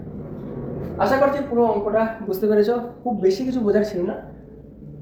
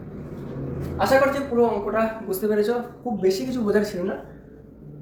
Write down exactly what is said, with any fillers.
আশা করছি পুরো অঙ্কটা বুঝতে পেরেছো, খুব বেশি কিছু বোঝার ছিল না।